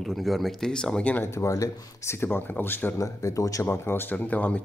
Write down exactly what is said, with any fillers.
olduğunu görmekteyiz. Ama genel itibariyle Citibank'ın alışlarını ve Deutsche Bank'ın alışlarını devam